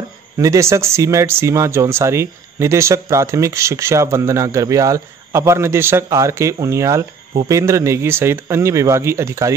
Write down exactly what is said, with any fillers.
निदेशक सीमेट सीमा जौनसारी, निदेशक प्राथमिक शिक्षा वंदना गर्ब्याल, अपर निदेशक आर के उनियाल, भूपेंद्र नेगी सहित अन्य विभागीय अधिकारी